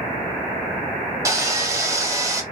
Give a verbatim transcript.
(no speech)